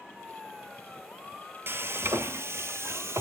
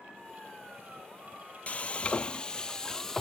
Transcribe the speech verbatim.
(no speech)